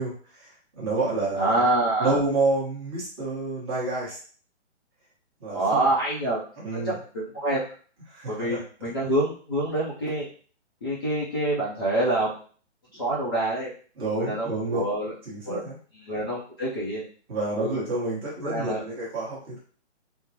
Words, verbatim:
Nó gọi là No À. More Mr. Nice Guys. Là không Ờ, hay nhỉ, nó ừm. chắc cũng hay. Bởi vì mình đang hướng hướng đến một cái cái cái cái bản thể là xóa đồ đạc ấy, người đàn Đúng, ông đúng, đúng, của chính của xác. người đàn ông của thế kỷ. Và nó Ừ, gửi cho mình rất rất ra nhiều là những cái khóa học thiết